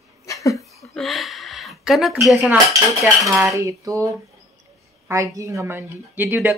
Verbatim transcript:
Karena kebiasaan aku tiap hari itu pagi nggak mandi. Jadi udah